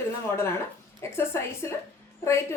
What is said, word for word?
വരുന്ന മോഡലാണ്. എക്സസൈസിൽ റേറ്റ്